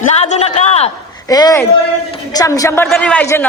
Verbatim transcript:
लाजू नका. ए शंभर तरी पाहिजे ना.